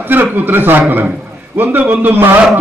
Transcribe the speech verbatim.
ಹತ್ತಿರ ಕೂತ್ರೆ ಸಾಕು ನಮಗೆ. ಒಂದು ಒಂದು ಮಾತು